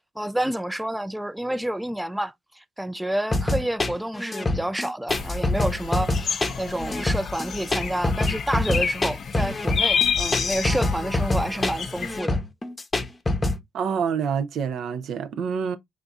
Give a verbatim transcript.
啊，但怎么说呢，就是因为只有一年嘛，感觉课业活动是比较少的，然后也没有什么那种社团可以参加。但是大学的时候，在国内，嗯，那个社团的生活还是蛮丰富的。哦，了解了解，嗯。